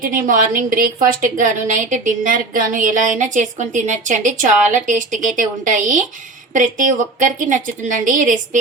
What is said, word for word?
వీటిని మార్నింగ్ బ్రేక్ఫాస్ట్కి గాను నైట్ డిన్నర్కి గాను ఎలా అయినా చేసుకొని తినచ్చండి. చాలా టేస్టీగా అయితే ఉంటాయి. ప్రతి ఒక్కరికి నచ్చుతుందండి ఈ రెసిపీ.